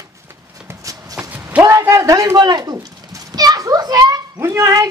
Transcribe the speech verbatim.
બોલાય તાર ધણીને બોલાય તું એ શું છે મુન્યો હે